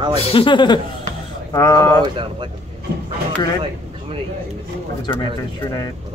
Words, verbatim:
I like it. uh, I'm always down to collect them. Grenade. It's our main phase grenade.